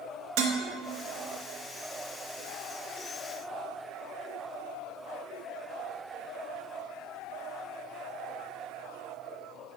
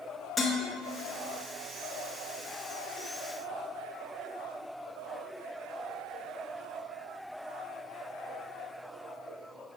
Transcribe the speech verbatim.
(no speech)